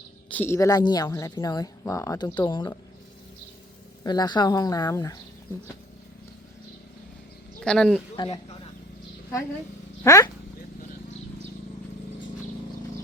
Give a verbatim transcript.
ขี่เวลาเหี่ยวอะไรพี่น้องเอ้ยบอกเอาตรงๆเลยเวลาเข้าห้องน้ำนะก็นั่นอะไรฮะ